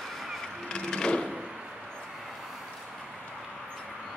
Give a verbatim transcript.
(no speech)